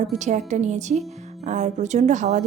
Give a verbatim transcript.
পিঠে একটা নিয়েছি আর প্রচণ্ড হাওয়া